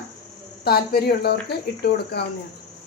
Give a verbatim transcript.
താല്പര്യമുള്ളവർക്ക് ഇട്ട് കൊടുക്കാവുന്നതാണ്.